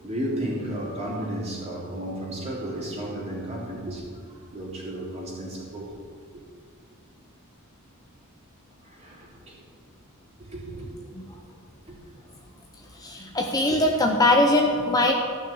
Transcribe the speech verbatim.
Do you think uh, confidence uh, born from struggle is stronger than confidence built through constant support? I feel that comparison might